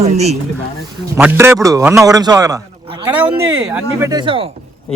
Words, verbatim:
ఉంది మడ్రే ఇప్పుడు అన్న ఒక నిమిషం ఆగనా అక్కడే ఉంది అన్ని పెట్టేసాం